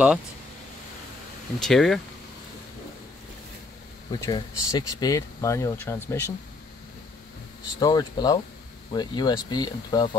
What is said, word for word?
cloth interior with your six speed manual transmission, storage below with U S B and twelve volt